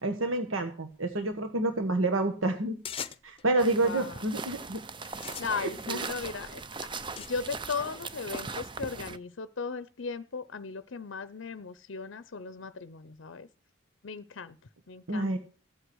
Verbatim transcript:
Ese me encanta. Eso yo creo que es lo que más le va a gustar. Bueno, digo yo. Wow. Ay, no, mira, yo de todos los eventos que organizo todo el tiempo, a mí lo que más me emociona son los matrimonios, ¿sabes? Me encanta, me encanta. Ay,